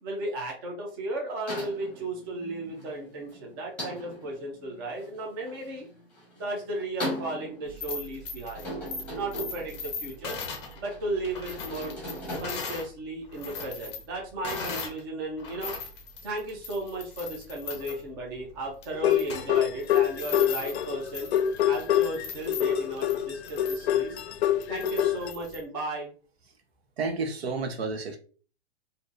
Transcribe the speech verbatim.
will we act out of fear or will we choose to live with our intention? That kind of questions will rise. Now maybe that's the real calling the show leaves behind. Not to predict the future, but to live it more consciously in the present. That's my conclusion, and you know, thank you so much for this conversation, buddy. I've thoroughly enjoyed it, and you are the right person as we were still dating in order to discuss this series. Thank you so much, and bye. Thank you so much for this